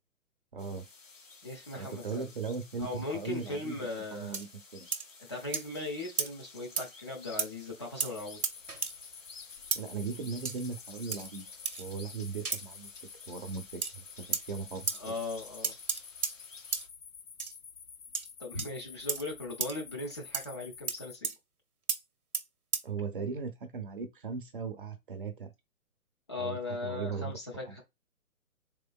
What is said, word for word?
اه اسم انا كنت اقول لك محمد. في الاول فيلم او ممكن فيلم فيلم العزيز، بس هو ما آه، بيجيش في الكوره. انت عارف هيجي في دماغي ايه؟ فيلم اسمه ايه بتاع كريم عبد العزيز بتاع فاصل ونعود. لا انا جيت في دماغي فيلم الحرامي والعبيد، وهو لحم بيركب معاه الموتوسيكل ورا الموتوسيكل، بس كان فيها مطب كده. اه اه. طب ماشي، مش بقول لك رضوان البرنس اتحكم عليه بكام سنة سجن؟ هو تقريبا اتحكم عليه بخمسة وقعد ثلاثة، اه أو اتحكم عليه انا خمسة فاكر. بأربعة.